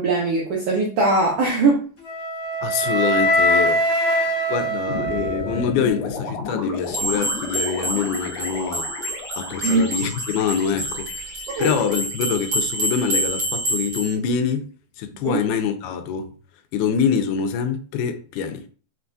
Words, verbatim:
problemi che questa città ha. Assolutamente vero. Guarda, eh, quando abbiamo in questa città devi assicurarti di avere almeno una canoa a portata di, di mano, ecco. Però penso proprio che questo problema è legato al fatto che i tombini, se tu hai mai notato, i tombini sono sempre pieni.